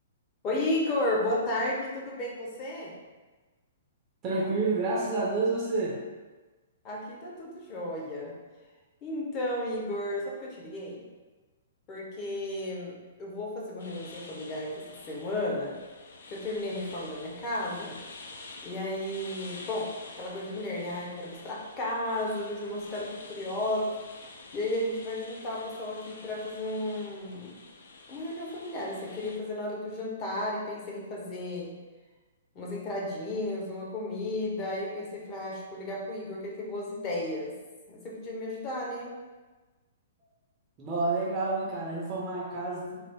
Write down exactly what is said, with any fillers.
Oi, Igor, boa tarde, tudo bem com você? Tranquilo, graças a Deus você. Aqui tá tudo jóia. Então, Igor, sabe por que eu te liguei? Porque eu vou fazer uma reuniãozinha familiar aqui essa semana, que eu terminei a reforma da minha casa, e aí, bom, aquela coisa de mulher, né? Ai, quero mostrar a casa, hoje eu vou mostrar muito curiosa, e aí a gente vai juntar o pessoal aqui para fazer um, uma reunião familiar, assim, eu queria fazer na hora do jantar e pensei em fazer umas entradinhas, uma comida. Aí eu pensei, falei, ah, acho que vou ligar pro Igor, que ele tem boas ideias. Você podia me ajudar, né? Não, legal, né, cara? Reformar a casa.